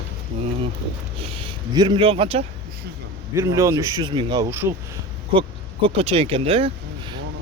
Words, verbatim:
bir миллион қанша? бір миллион үш жүз мың. Ушул көк көккө чейин экен да.